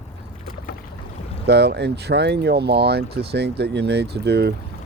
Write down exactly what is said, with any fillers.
They'll entrain your mind to think that you need to do